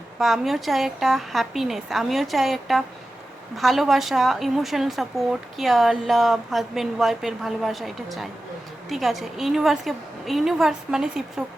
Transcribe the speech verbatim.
বা আমিও চাই একটা হ্যাপিনেস, আমিও চাই একটা ভালোবাসা, ইমোশনাল সাপোর্ট, কেয়ার, লাভ, হাজব্যান্ড ওয়াইফের ভালোবাসা, এটা চাই। ঠিক আছে, ইউনিভার্সকে ইউনিভার্স মানে শিবশক্তি